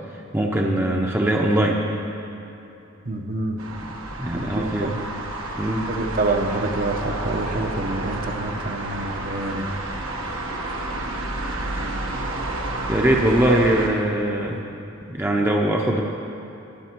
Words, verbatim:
ممكن نخليها اونلاين مهم. يعني اه في مم. طبعا هذا كده أول حاجة في الإنترنت يعني يا ريت والله. آه، يعني لو اخد